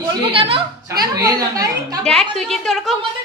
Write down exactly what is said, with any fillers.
বলবো কেন? দেখ তুই কিন্তু ওরকম